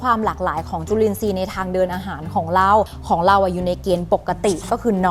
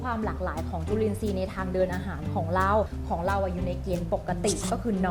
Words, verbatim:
ความหลากหลายของจุลินทรีย์ในทางเดินอาหารของเราของเราอยู่ในเกณฑ์ปกติก็คือ